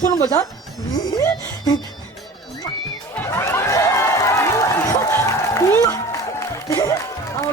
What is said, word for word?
শুনুন বাজান